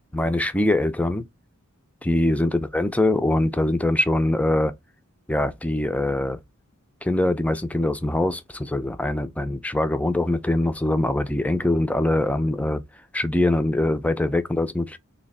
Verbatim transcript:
Meine Schwiegereltern, die sind in Rente und da sind dann schon äh, ja die äh, Kinder, die meisten Kinder aus dem Haus, beziehungsweise eine, mein Schwager wohnt auch mit denen noch zusammen, aber die Enkel sind alle am äh, Studieren und äh, weiter weg und alles mögliche.